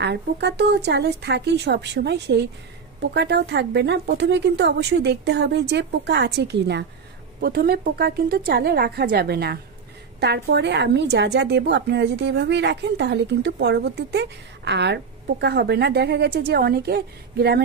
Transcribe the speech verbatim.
আর পোকা তো চালে থাকেই সব সময়, সেই পোকাটাও থাকবে না। প্রথমে কিন্তু অবশ্যই দেখতে হবে যে পোকা আছে কিনা। প্রথমে পোকা কিন্তু চালে রাখা যাবে না। তারপরে আমি যা যা দেব আপনারা যদি এভাবেই রাখেন তাহলে কিন্তু পরবর্তীতে আর পোকা হবে না। দেখা গেছে যে অনেকে গ্রামে